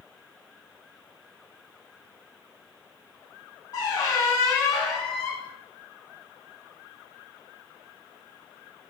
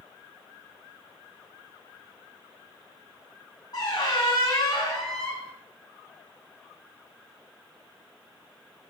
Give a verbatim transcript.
(no speech)